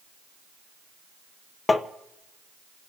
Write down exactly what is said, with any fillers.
(no speech)